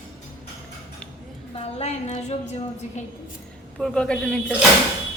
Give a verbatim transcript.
ভালো লাগে না সবজি মবজি খাইতে। ফুলকপিটা নিতে